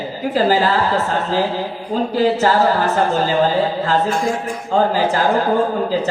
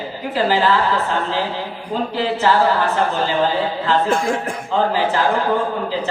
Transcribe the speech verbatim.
क्योंकि मैंने आपके सामने उनके चारों भाषा बोलने वाले हाजिर थे और मैं चारों को उनके